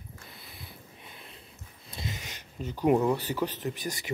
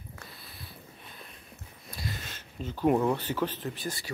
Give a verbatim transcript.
Du coup, on va voir c'est quoi cette pièce qui